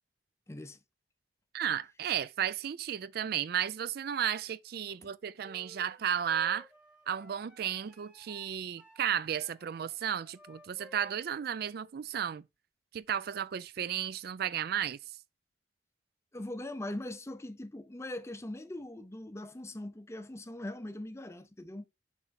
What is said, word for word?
Entendeu? Ah, é, faz sentido também, mas você não acha que você também já tá lá há um bom tempo que cabe essa promoção? Tipo, você tá há dois anos na mesma função. Que tal fazer uma coisa diferente? Não vai ganhar mais? Eu vou ganhar mais, mas só que, tipo, não é questão nem do, do- da função, porque a função realmente eu me garanto, entendeu?